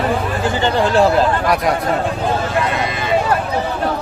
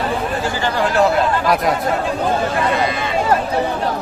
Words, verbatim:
আচ্ছা আচ্ছা।